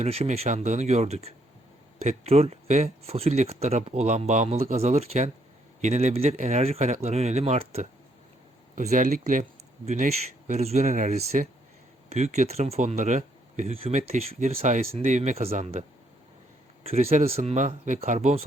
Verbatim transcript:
dönüşüm yaşandığını gördük. Petrol ve fosil yakıtlara olan bağımlılık azalırken yenilebilir enerji kaynaklarına yönelim arttı. Özellikle güneş ve rüzgar enerjisi, büyük yatırım fonları ve hükümet teşvikleri sayesinde ivme kazandı. Küresel ısınma ve karbon